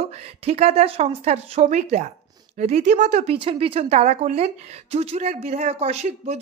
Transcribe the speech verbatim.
ঠিকাদার সংস্থার শ্রমিকরা রীতিমতো পিছন পিছন তাড়া করলেন চুঁচুড়ার বিধায়ক অসিত